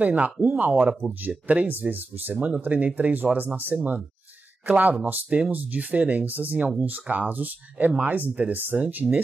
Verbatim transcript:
treinar uma hora por dia, três vezes por semana, eu treinei três horas na semana. Claro, nós temos diferenças, em alguns casos é mais interessante,